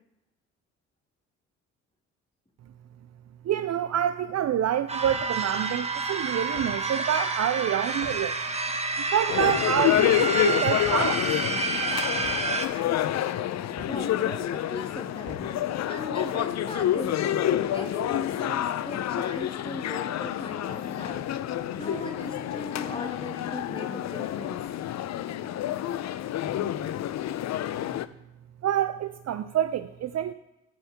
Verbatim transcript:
You know, I think a life worth demanding isn't really measured by how long you live, but by how you live yourself out. Oh, fuck you too. Well, it's comforting, isn't